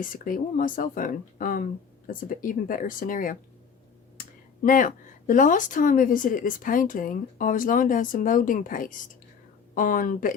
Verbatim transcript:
basically. Oh, my cell phone. Um, that's a bit even better scenario. Now, the last time we visited this painting, I was laying down some moulding paste on